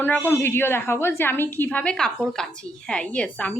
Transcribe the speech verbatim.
অন্যরকম ভিডিও দেখাবো যে আমি কিভাবে কাপড় কাচি। হ্যাঁ ইয়েস, আমি